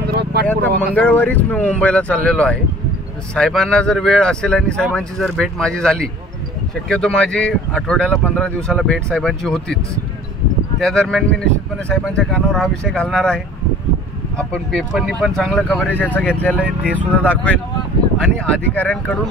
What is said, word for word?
मंगळवारीच मी मुंबईला चाललेलो आहे. साहेबांना जर वेळ असेल आणि साहेबांची जर भेट माझी झाली, शक्यतो माझी आठवड्याला पंधरा दिवसाला भेट साहेबांची होतीच, त्या दरम्यान मी निश्चितपणे साहेबांच्या कानावर हा विषय घालणार आहे. आपण पेपरनी पण चांगलं कव्हरेज याचं घेतलेलं आहे, ते सुद्धा दाखवेल आणि अधिकाऱ्यांकडून